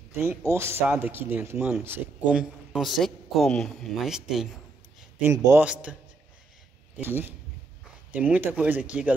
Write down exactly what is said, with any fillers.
Tem ossada aqui dentro, mano. Não sei como. Não sei como, mas tem. Tem bosta. Tem, tem muita coisa aqui, galera.